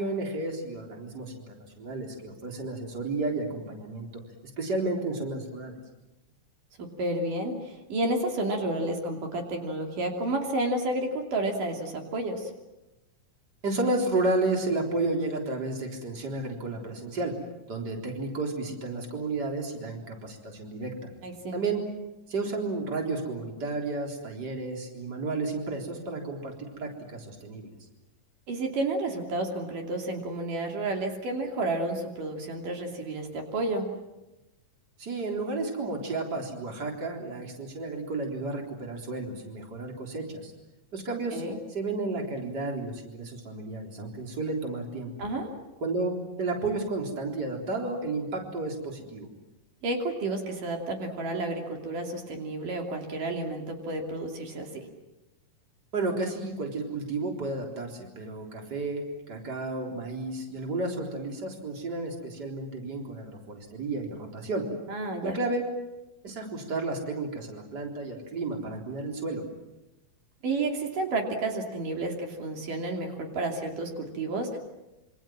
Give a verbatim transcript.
Hay O N Ges y organismos internacionales que ofrecen asesoría y acompañamiento, especialmente en zonas rurales. Súper bien. Y en esas zonas rurales con poca tecnología, ¿cómo acceden los agricultores a esos apoyos? En zonas rurales el apoyo llega a través de extensión agrícola presencial, donde técnicos visitan las comunidades y dan capacitación directa. Ay, sí. También se usan radios comunitarias, talleres y manuales impresos para compartir prácticas sostenibles. Y si tienen resultados concretos en comunidades rurales que mejoraron su producción tras recibir este apoyo. Sí, en lugares como Chiapas y Oaxaca, la extensión agrícola ayudó a recuperar suelos y mejorar cosechas. Los cambios Ok. se ven en la calidad y los ingresos familiares, aunque suele tomar tiempo. Ajá. Cuando el apoyo es constante y adaptado, el impacto es positivo. Y hay cultivos que se adaptan mejor a la agricultura sostenible o cualquier alimento puede producirse así. Bueno, casi cualquier cultivo puede adaptarse, pero café, cacao, maíz y algunas hortalizas funcionan especialmente bien con agroforestería y rotación. Ah, La ya. clave es ajustar las técnicas a la planta y al clima para cuidar el suelo. ¿Y existen prácticas sostenibles que funcionen mejor para ciertos cultivos?